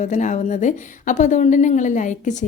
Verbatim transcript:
പ്രചോദനമാവുന്നത്. അപ്പോൾ അതുകൊണ്ട് നിങ്ങൾ ലൈക്ക് ചെയ്യുക.